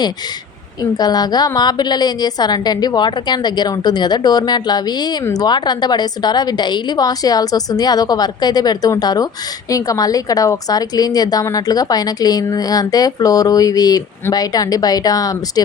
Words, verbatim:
ఇంకా అలాగా మా పిల్లలు ఏం చేస్తారంటే అండి, వాటర్ క్యాన్ దగ్గర ఉంటుంది కదా డోర్ మ్యాట్లు, అవి వాటర్ అంతా పడేస్తుంటారు. అవి డైలీ వాష్ చేయాల్సి వస్తుంది. అదొక వర్క్ అయితే పెడుతూ ఉంటారు. ఇంకా మళ్ళీ ఇక్కడ ఒకసారి క్లీన్ చేద్దామన్నట్లుగా పైన క్లీన్ అంటే ఫ్లోరు ఇవి బయట అండి బయట స్టెప్